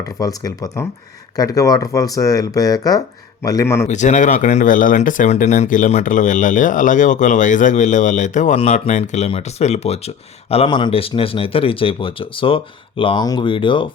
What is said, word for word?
Water ఫాల్స్కి వెళ్ళిపోతాం. కటిక water falls వెళ్ళిపోయాక మళ్ళీ మనం విజయనగరం అక్కడి నుండి వెళ్ళాలంటే సెవెంటీ నైన్ కిలోమీటర్లు వెళ్ళాలి. అలాగే ఒకవేళ వైజాగ్ వెళ్ళే వాళ్ళు అయితే వన్ నాట్ నైన్ కిలోమీటర్స్ వెళ్ళిపోవచ్చు. అలా మనం డెస్టినేషన్ అయితే రీచ్ అయిపోవచ్చు. So long video